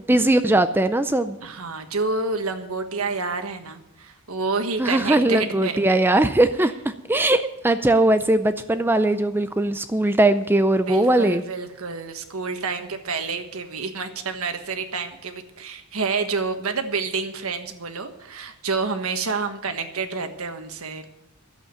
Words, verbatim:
Busy हो जाते हैं ना सब। हाँ, जो लंगोटिया यार है ना, वो ही कनेक्टेड में लंगोटिया है। यार। अच्छा, वो ऐसे बचपन वाले जो बिल्कुल स्कूल टाइम के और वो बिल्कुल वाले। बिल्कुल, स्कूल टाइम के पहले के भी मतलब नर्सरी टाइम के भी है, जो मतलब बिल्डिंग फ्रेंड्स बोलो, जो हमेशा हम कनेक्टेड रहते हैं उनसे।